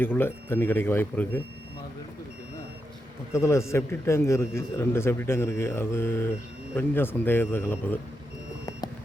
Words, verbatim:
இதுக்குள்ளே தண்ணி கிடைக்க வாய்ப்பு இருக்குது. பக்கத்தில் செப்டி டேங்க் இருக்குது, ரெண்டு செப்டி டேங்க் இருக்குது. அது கொஞ்சம் சந்தேகத்தை கலப்புது.